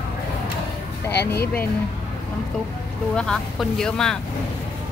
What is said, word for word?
แต่อันนี้เป็นน้ำซุปดูนะคะคนเยอะมาก